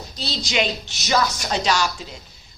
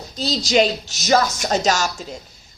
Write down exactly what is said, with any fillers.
E J just adopted it.